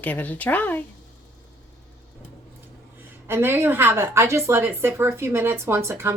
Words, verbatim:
Give it a try. And there you have it. I just let it sit for a few minutes once it comes